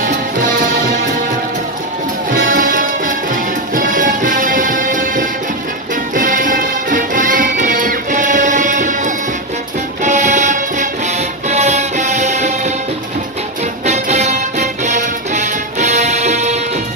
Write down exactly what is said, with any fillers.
(no speech)